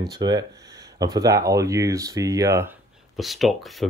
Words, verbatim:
into it, and for that I'll use the uh, the stock for